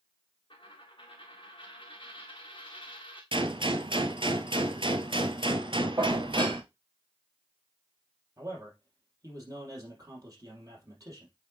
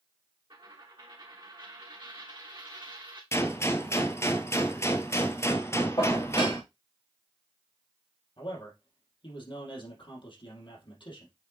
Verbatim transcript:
However, he was known as an accomplished young mathematician.